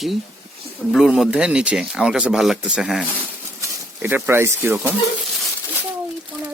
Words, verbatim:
কি ব্লুর মধ্যে নিচে আমার কাছে ভালো লাগতেছে। হ্যাঁ, এটার প্রাইস কিরকম?